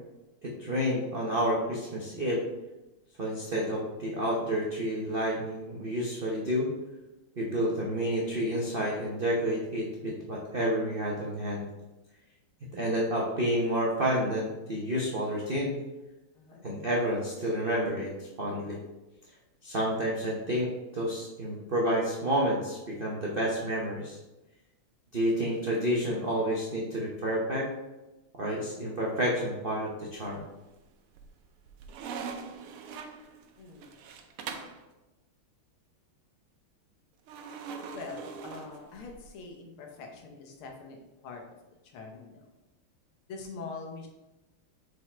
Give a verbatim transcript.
it rained on our Christmas Eve, so instead of the outdoor tree lighting we usually do, we built a mini tree inside and decorated it with whatever we had on hand. It ended up being more fun than the usual routine, and everyone still remember it fondly. Sometimes I think those improvised moments become the best memories. Do you think tradition always need to be perfect, or is imperfection part of the charm? Well, uh, I'd say imperfection is definitely part of the charm, you know. The small